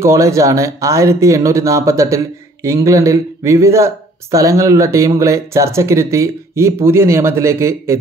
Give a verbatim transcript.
കോളേജാണ് ആയിരത്തി എണ്ണൂറ്റി നാൽപ്പത്തെട്ടിൽ ഇംഗ്ലണ്ടിൽ വിവിധ സ്ഥലങ്ങളിലുള്ള ടീമുകളെ ചർച്ചയ്ക്കിരുത്തി ഈ പുതിയ നിയമത്തിലേക്ക് എത്തി